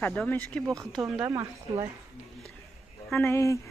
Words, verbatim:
Cả đó mình skip bộ không tồn đó mà lại anh này